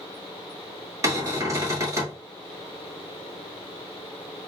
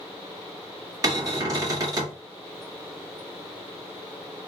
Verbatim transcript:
(no speech)